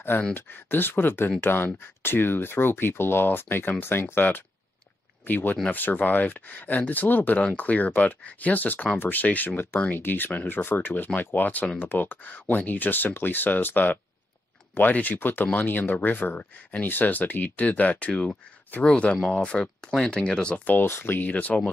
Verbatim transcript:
And this would have been done to throw people off, make them think that he wouldn't have survived. And it's a little bit unclear, but he has this conversation with Bernie Giesman, who's referred to as Mike Watson in the book, when he just simply says that, why did you put the money in the river? And he says that he did that to throw them off, planting it as a false lead. It's almost